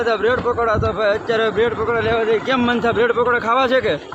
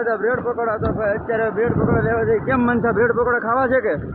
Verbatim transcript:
Bread pakoda તો ભાઈ અત્યારે બ્રેડ પકોડા લેવા જઈએ. કેમ મન થાય બ્રેડ પકોડા ખાવા છે કે